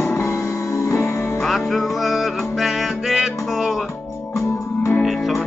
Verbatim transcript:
Contra was a bandit boy.